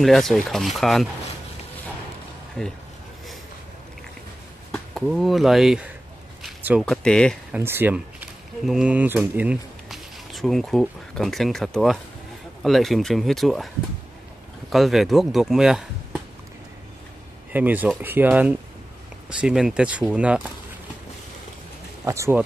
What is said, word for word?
lẽ rồi khẩm khan cú lại châu cá té ăn xiêm nung dồn in chung khu cần theng thật to anh lại phim phim hết chỗ cal về đuốc đuốc mày hay mi zo hian cement te chuna a chuat